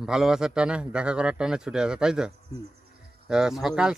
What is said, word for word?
ভালোবাসার টানে দেখা করার টানে ছুটে আসে, তাই তো? সকাল